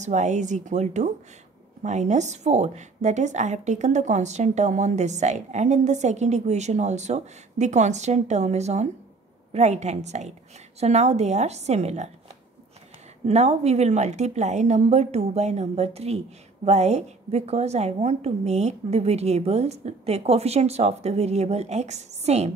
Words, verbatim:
y is equal to minus four. That is, I have taken the constant term on this side, and in the second equation also the constant term is on right hand side. So now they are similar. Now we will multiply number two by number three. Why? Because I want to make the variables, the coefficients of the variable x same.